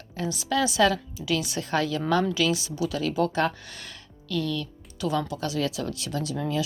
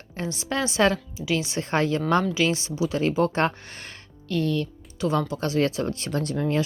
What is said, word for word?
Marks and Spencer, jeansy H and M, mam jeans, buty Reeboka i tu Wam pokazuję, co dzisiaj będziemy mierzyć.